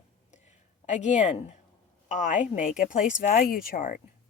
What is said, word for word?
Again, I make a place value chart.